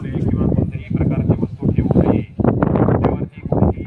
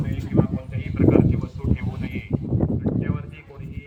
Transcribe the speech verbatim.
किंवा कोणत्याही प्रकारची वस्तू ठेवू नये. त्यावरती कोणीही